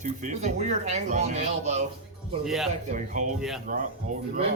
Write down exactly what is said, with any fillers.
two fifty. With a weird angle on the elbow. Yeah. So you hold, yeah. drop, hold, and drop.